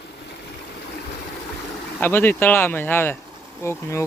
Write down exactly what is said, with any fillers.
આ બધી તળાવમાં આવે ઓક ને ઓક